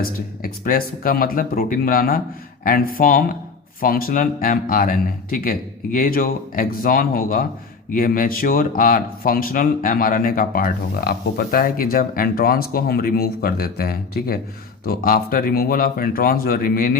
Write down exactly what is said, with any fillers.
Express का मतलब protein banana and form functional mRNA, ठीक है। ये जो एक्सॉन होगा ये मैच्योर आर फंक्शनल एमआरएनए का पार्ट होगा। आपको पता है कि जब एंट्रॉन्स को हम रिमूव कर देते हैं, ठीक है, तो आफ्टर रिमूवल ऑफ एंट्रॉन्स जो रिमेनिंग